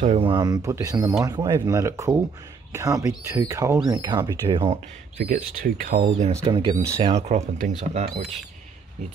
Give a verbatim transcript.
So um, put this in the microwave and let it cool. Can't be too cold and it can't be too hot. If it gets too cold, then it's going to give them sauerkraut and things like that, which